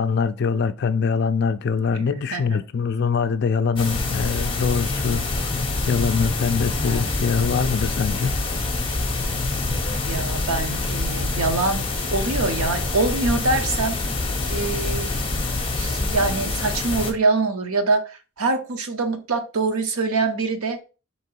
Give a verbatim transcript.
Yalanlar diyorlar, pembe yalanlar diyorlar. Ne düşünüyorsun? Uzun vadede yalanın e, doğrusu, yalanın pembesi, siyahı var mıdır sence? Ya ben e, yalan oluyor ya. Olmuyor dersem e, yani saçma olur, yalan olur ya da her koşulda mutlak doğruyu söyleyen biri de